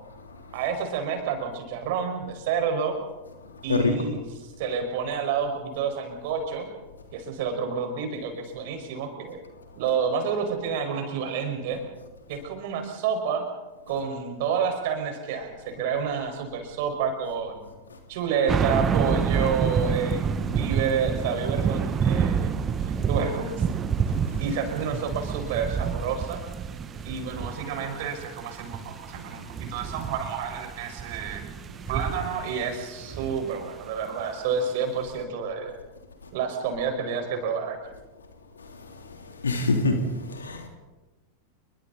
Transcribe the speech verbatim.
A eso se mezcla con chicharrón de cerdo y se le pone al lado un poquito de sancocho, que ese es el otro plato típico, que es buenísimo, que lo más seguro ustedes tienen algún equivalente, que es como una sopa con todas las carnes que hay. Se crea una super sopa con chuleta, pollo, eh, víveres, o sea, víveres con eh, tubérculos. Y se hace una sopa súper sabrosa. Y bueno, básicamente se come así un poco. Se pone un poquito de sopa para mojar ese plátano y es súper bueno, de verdad. Eso es cien por ciento de las comidas que tienes que probar aquí.